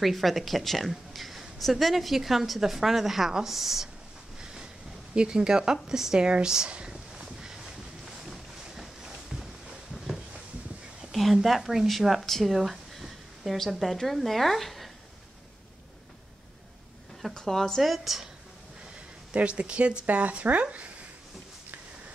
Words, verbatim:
for the kitchen. So then if you come to the front of the house, you can go up the stairs, and that brings you up to, there's a bedroom there, a closet, there's the kids' bathroom,